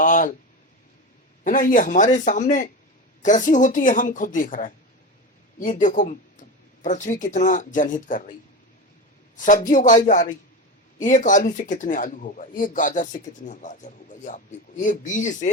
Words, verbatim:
हाल है ना, ये हमारे सामने कैसी होती है हम खुद देख रहे हैं। ये देखो पृथ्वी कितना जनहित कर रही, सब्जी उगाई जा रही, एक आलू से कितने आलू होगा, एक गाजर से कितने गाजर होगा, ये आप देखो, एक बीज से